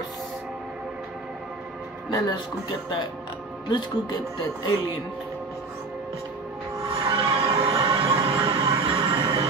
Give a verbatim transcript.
Now let's go get that. Let's go get that alien.